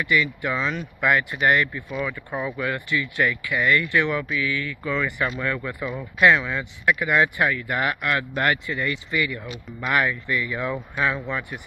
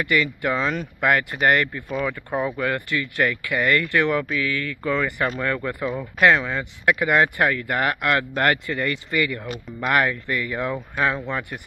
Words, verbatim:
Everything done by today before the call with G J K. She will be going somewhere with her parents. How can I tell you that on my today's video? My video. I want to say